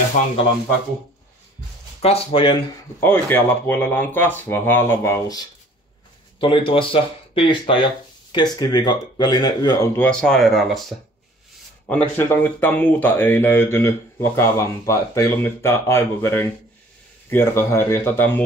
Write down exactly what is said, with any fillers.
hankalampaa, kun kasvojen oikealla puolella on kasvahalvaus. Tuli tuossa tiistai ja keskiviikon välinen yö oltua sairaalassa. Onneksi sieltä mitään muuta ei löytynyt vakavampaa, että ei ollut mitään aivoveren kiertohäiriötä tai muuta.